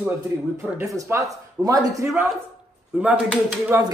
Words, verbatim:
two and three. We put a different spots. We might do three rounds. We might be doing three rounds.